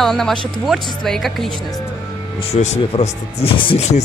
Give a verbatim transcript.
на ваше творчество и как личность? Ничего себе, просто сильный